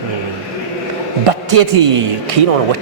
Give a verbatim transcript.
batteetii kiinoon